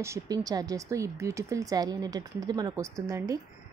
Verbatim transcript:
Shipping ఛార్జెస్తో ఈ beautiful sari అనేటటువంటిది మనకు వస్తుందండి.